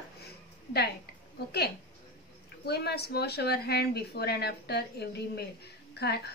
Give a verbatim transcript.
Diet. Okay. We must wash our hand before and after every meal.